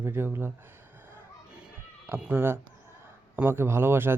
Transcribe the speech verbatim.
ভিডিওগুলো আপনারা আমাকে ভালোবাসা